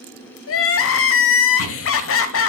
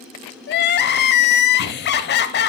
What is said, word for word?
(no speech)